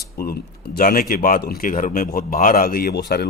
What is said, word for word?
जाने के बाद उनके घर में बहुत बाहर आ गई है, वो सारे